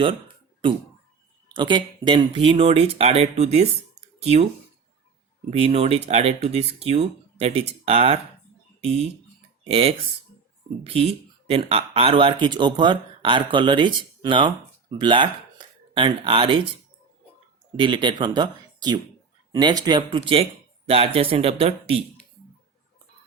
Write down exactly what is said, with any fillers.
your two. Okay, then V node is added to this Q. V node is added to this Q, that is R T X V. Then R work is over. R color is now black and R is deleted from the Q. Next we have to check the adjacent of the T.